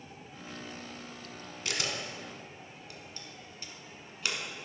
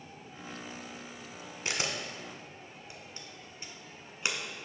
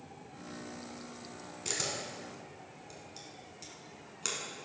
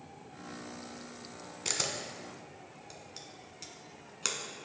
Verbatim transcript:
(no speech)